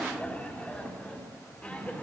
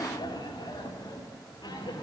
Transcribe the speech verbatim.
(no speech)